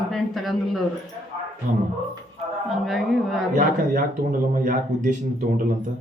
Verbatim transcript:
ತಗೊಂಡಿಲ್ಲ ಅವರು. ಹಾಂ, ಹಂಗಾಗಿ ಯಾಕೆ ಯಾಕೆ ತೊಗೊಂಡಿಲ್ಲಮ್ಮ, ಯಾಕೆ ಉದ್ದೇಶದಿಂದ ತೊಗೊಂಡಿಲ್ಲ ಅಂತ?